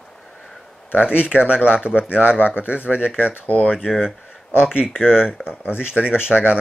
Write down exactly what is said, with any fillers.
Tehát így kell meglátogatni árvákat, özvegyeket, hogy akik az Isten igazságának